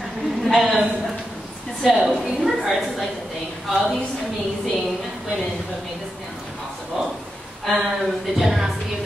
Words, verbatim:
Um, so, Arts would like to thank all these amazing women who have made this panel possible. Um, the generosity of